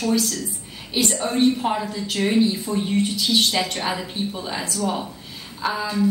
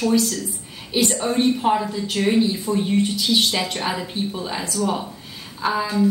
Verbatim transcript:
choices is only part of the journey for you to teach that to other people as well. Um,